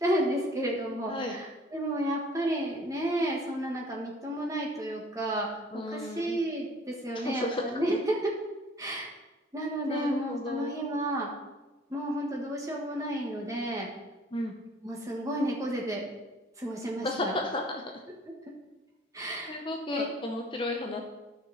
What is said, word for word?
たんですけれども、はい。でもやっぱりね、そんななんかみっともないというか、うおかしーん。いですよね、やっぱね。なので、なるもうそのほど。日は、もうほんとどうしようもないので、うん。もうすんごい猫背で過ごしました。すごくえ面白い話